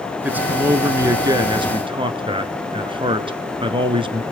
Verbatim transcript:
It's come over me again as we talked that, at heart, I've always been